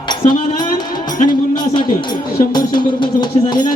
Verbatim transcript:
समाधान आणि मुन्नासाठी शंभर शंभर रुपयाचं बक्षीस आलेलं